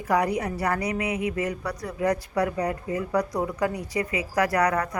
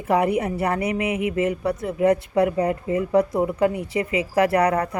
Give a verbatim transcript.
भिखारी अनजाने में ही बेलपत्र वृक्ष पर बैठ बेलपत्र तोड़कर नीचे फेंकता जा रहा था।